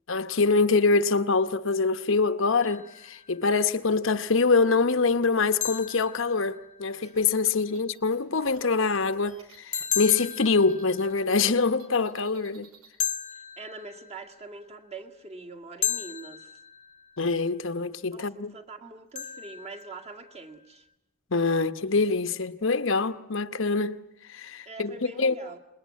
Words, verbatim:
Aqui no interior de São Paulo tá fazendo frio agora, e parece que quando tá frio eu não me lembro mais como que é o calor. Eu fico pensando assim, gente, como que o povo entrou na água nesse frio? Mas na verdade não tava calor, né? É, na minha cidade também tá bem frio, eu moro em Minas. É, então aqui tá. Nossa, tá muito frio, mas lá tava quente. Ah, que delícia. Legal, bacana. É, Eu foi bem fiquei- legal.